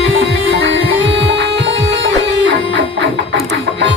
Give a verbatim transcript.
(no speech)